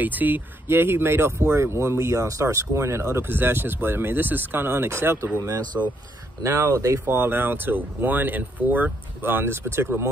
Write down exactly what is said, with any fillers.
T. Yeah, he made up for it when we uh, start scoring in other possessions, but I mean, this is kind of unacceptable, man. So now they fall down to one and four on this particular moment.